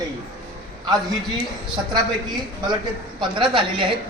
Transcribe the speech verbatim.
आज ही जी सतरापैकी मला वाटते पंधरा झालेली आहेत,